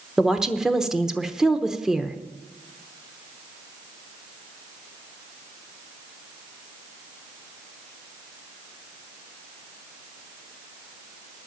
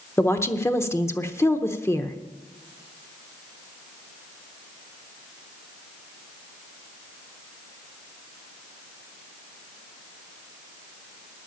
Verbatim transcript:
The watching Philistines were filled with fear.